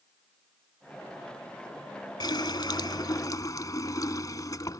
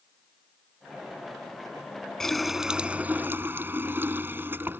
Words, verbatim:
(no speech)